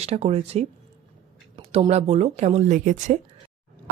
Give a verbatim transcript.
চেষ্টা করেছি, তোমরা বলো কেমন লেগেছে।